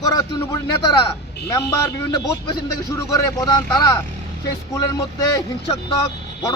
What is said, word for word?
করা তৃণমূলের নেতারা মেম্বার বিভিন্ন বুথ প্রেসিডেন্ট থেকে শুরু করে প্রধান তারা সেই স্কুলের মধ্যে হিংসাত্মক